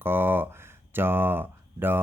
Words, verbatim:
กจด